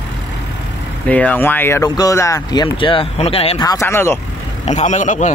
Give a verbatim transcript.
Thì ngoài động cơ ra thì em hôm nay cái này em tháo sẵn ra rồi, em tháo mấy con ốc rồi.